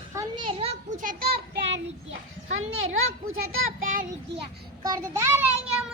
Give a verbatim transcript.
हमने रोक पूछा तो प्यार लिख दिया, हमने रोक पूछा तो प्यार लिख दिया, कर्जदार रहेंगे हम।